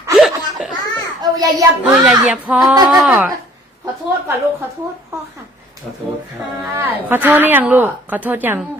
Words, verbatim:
เอออย่าเหยียบเอออย่าเหยียบพ่อขอโทษก่อนลูกขอโทษพ่อค่ะขอโทษค่ะขอโทษหรือยังลูกขอโทษยัง